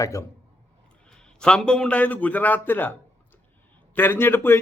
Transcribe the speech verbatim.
അകം. സംഭവം ഉണ്ടായത് ഗുജറാത്തിലാണ്. തെരഞ്ഞെടുപ്പ്